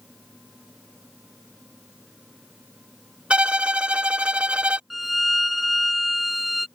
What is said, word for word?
(no speech)